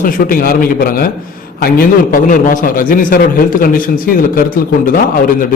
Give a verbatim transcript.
Shooting ஆரம்பிக்க போகிறாங்க. அங்கேருந்து ஒரு பதினோரு மாதம் ரஜினி சாரோட ஹெல்த் கண்டிஷன்ஸையும் இதில் கருத்தில் கொண்டு தான் அவர் இந்த